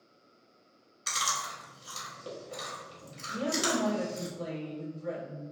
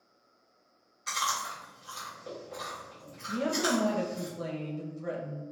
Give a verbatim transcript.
He has no mind to complain and threaten.